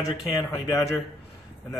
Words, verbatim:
Badger can, honey badger, and then